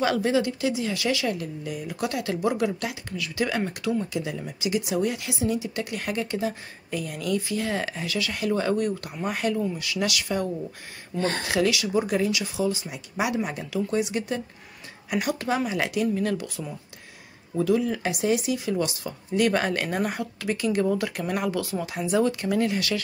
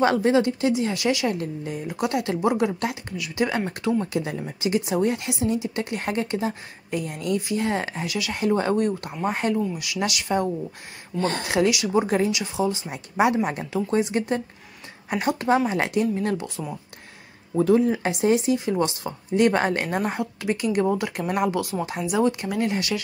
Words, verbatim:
بقى البيضه دي بتدي هشاشه لقطعه البرجر بتاعتك، مش بتبقى مكتومه كده. لما بتيجي تسويها تحس ان انت بتاكلي حاجه كده يعني ايه فيها هشاشه حلوه قوي وطعمها حلو ومش ناشفه و... وما بتخليش البرجر ينشف خالص معاكي. بعد ما عجنتهم كويس جدا هنحط بقى معلقتين من البقسماط، ودول اساسي في الوصفه. ليه بقى؟ لان انا هحط بيكنج باودر كمان على البقسماط، هنزود كمان الهشاشه